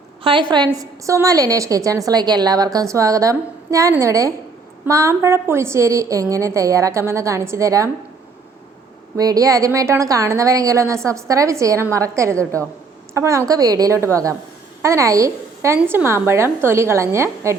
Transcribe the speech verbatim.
Hi friends, Suma Linesh കിച്ചൺസിലേക്ക് എല്ലാവർക്കും സ്വാഗതം. ഞാനിന്നിവിടെ മാമ്പഴ പുളിശ്ശേരി എങ്ങനെ തയ്യാറാക്കാമെന്ന് കാണിച്ചു തരാം. വീഡിയോ ആദ്യമായിട്ടാണ് കാണുന്നവരെങ്കിലും ഒന്ന് സബ്സ്ക്രൈബ് ചെയ്യാനും മറക്കരുത് കേട്ടോ. അപ്പോൾ നമുക്ക് വീഡിയോയിലോട്ട് പോകാം. അതിനായി അഞ്ച് മാമ്പഴം തൊലി കളഞ്ഞ്